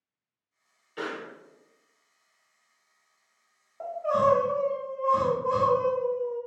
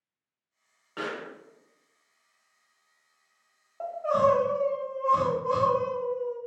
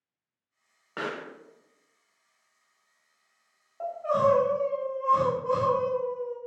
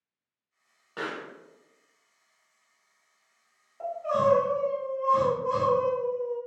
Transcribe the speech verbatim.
(no speech)